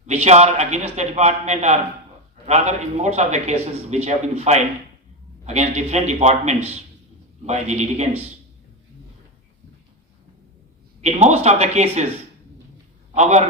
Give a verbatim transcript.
which are against the department, or rather in most of the cases which have been filed against different departments by the litigants. In most of the cases, our